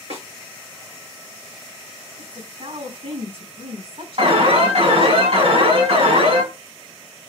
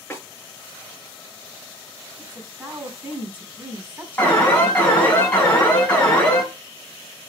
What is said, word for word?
It's a foul thing to be such a